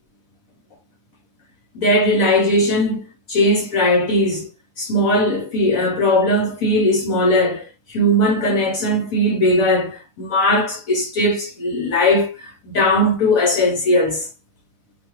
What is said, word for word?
That realization changes priorities. Small fe- uh, problems feel smaller, human connection feel bigger. Marks strips life down to essentials.